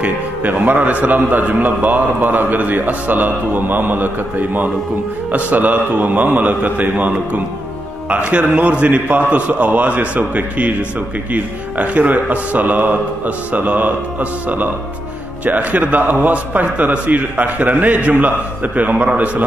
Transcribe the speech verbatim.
पैगंबर अलैहिस्सलाम दा जुमला बार बार गर्जी अस्सलातु व मा मलकत ऐमानुकुम अस्सलातु व मा मलकत ऐमानुकुम। आखिर नूर जिनी पातो सो आवाज सो के कीज सो के कीज आखिर वे अस्सलात अस्सलात अस्सलात चे आखिर दा आवाज पहत रसीज आखिर ने जुमला पैगंबर अलैहिस्सलाम